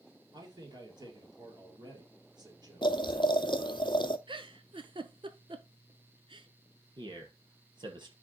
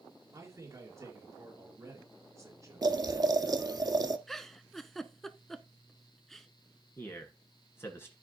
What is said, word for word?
I think I have taken part already, said Joe. Here, said the